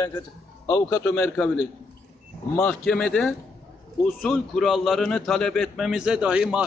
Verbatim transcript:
Avukat Ömer Kavili, mahkemede usul kurallarını talep etmemize dahi mahkeme